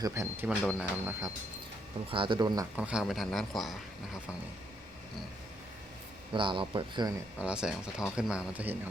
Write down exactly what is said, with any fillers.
คือแผ่นที่มันโดนน้ำนะครับลูกค้าจะโดนหนักค่อนข้างไปทางด้านขวานะครับฝั่งนี้เวลาเราเปิดเครื่องเนี่ยเวลาแสงสะท้อนขึ้นมามันจะเห็น